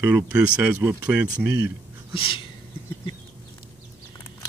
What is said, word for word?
Total Piss has what plants need.